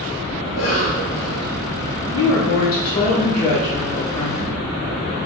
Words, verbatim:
You are born to toil and drudge, my little friend.